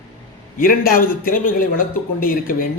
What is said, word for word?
இரண்டாவது திறமைகளை வளர்த்து கொண்டே இருக்க வேண்டும்.